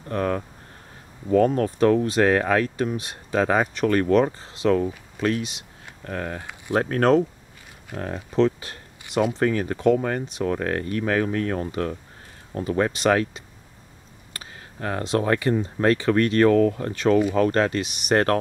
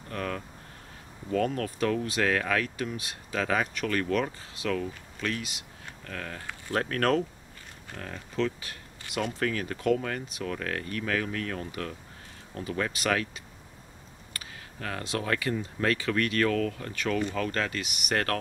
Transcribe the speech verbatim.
uh, one of those uh, items that actually work. So please uh, let me know. Uh, put something in the comments or uh, email me on the on the website, uh, so I can make a video and show how that is set up.